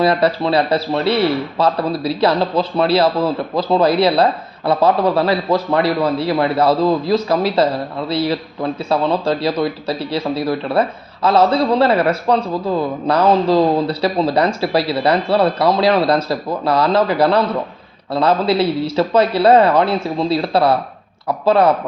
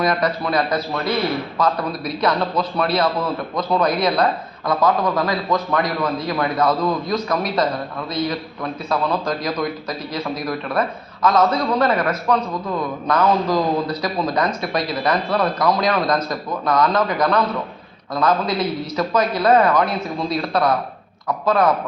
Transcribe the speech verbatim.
attach ಮಾಡಿ attach ಮಾಡಿ part ಬಂದು ಬಿರಿಕಿ ಅನ್ನ ಪೋಸ್ಟ್ ಮಾಡಿ ಹಾಕೋದು ಪೋಸ್ಟ್ ಮಾಡೋ ಐಡಿಯಾ ಇಲ್ಲ ಅಲ್ಲ ಪಾರ್ಟ್ ಬರ್ತಾನೆ ಇಲ್ಲಿ ಪೋಸ್ಟ್ ಮಾಡಿ ಇಡುವ ಅಂತ ಹೀಗೆ ಮಾಡಿದೆ ಅದು ವ್ಯೂಸ್ ಕಮ್ಮಿ ಅದು ಈಗ ಟ್ವೆಂಟಿ ಸೆವೆನೋ ತರ್ಟಿ ಅಥವಾ ತರ್ಟಿ ಕೆ ಸಮಥಿಂಗ್ ಇಟ್ಟಿದೆ ಅಲ್ಲ ಅದಕ್ಕೆ ಬಂದು ನನಗೆ ರೆಸ್ಪಾನ್ಸ್ ಬಂದು ನಾವೊಂದು ಒಂದು ಸ್ಟೆಪ್ ಒಂದು ಡ್ಯಾನ್ಸ್ ಸ್ಟೆಪ್ ಹಾಕಿದೆ ಡ್ಯಾನ್ಸ್ ಅಂದ್ರೆ ಅದು ಕಾಮಿಡಿಯಾನ ಒಂದು ಡ್ಯಾನ್ಸ್ ಸ್ಟೆಪ್ಪು ನಾ ಅನ್ನೋಕೆ ಗನ ಅಂದರು ಅಲ್ಲ ನಾ ಬಂದು ಇಲ್ಲಿ ಈ ಸ್ಟೆಪ್ ಹಾಕಿಲ್ಲ ಆಡಿಯನ್ಸ್ಗೆ ಮುಂದೆ ಇಡ್ತಾರ ಅಪ್ಪರ